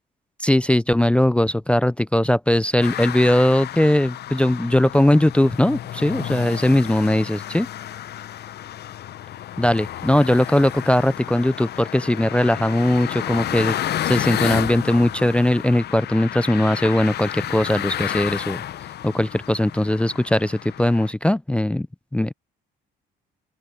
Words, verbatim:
Sí, sí, yo me lo gozo cada ratico. O sea, pues el, el video que pues, yo, yo lo pongo en YouTube, ¿no? Sí, o sea, ese mismo me dices, ¿sí? Dale. No, yo lo coloco cada ratico en YouTube porque sí me relaja mucho, como que se siente un ambiente muy chévere en el, en el cuarto mientras uno hace, bueno, cualquier cosa, los quehaceres o, o cualquier cosa. Entonces, escuchar ese tipo de música, eh, me,